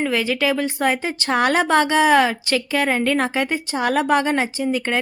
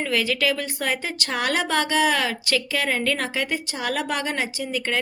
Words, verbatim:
Vegetables అయితే చాలా బాగా చెక్కారండి. నాకైతే చాలా బాగా నచ్చింది ఇక్కడ.